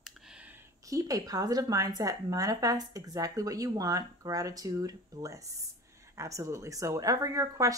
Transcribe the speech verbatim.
Keep a positive mindset, manifest exactly what you want, gratitude, bliss. Absolutely. So whatever your question